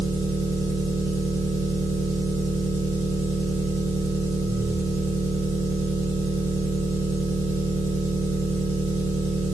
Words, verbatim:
(no speech)